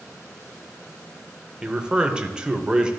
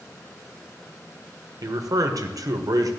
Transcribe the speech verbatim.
He referred to two abrasions.